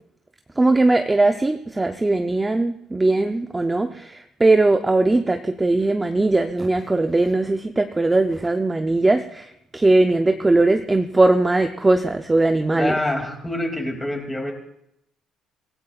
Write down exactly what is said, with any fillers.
Como que me, era así, o sea, si venían bien o no. Pero ahorita que te dije manillas, me acordé, no sé si te acuerdas de esas manillas que venían de colores en forma de cosas o de animales. Ah, juro que yo también, yo me-